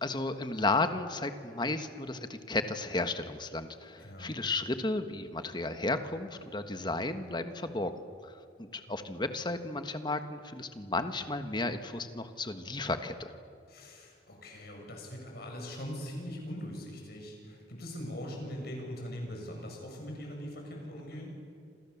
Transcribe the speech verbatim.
Also im Laden zeigt meist nur das Etikett das Herstellungsland. Ja. Viele Schritte wie Materialherkunft oder Design bleiben verborgen. Und auf den Webseiten mancher Marken findest du manchmal mehr Infos noch zur Lieferkette. Okay, und das wirkt aber alles schon ziemlich undurchsichtig. Gibt es denn Branchen, in denen Unternehmen besonders offen mit ihren Lieferketten umgehen?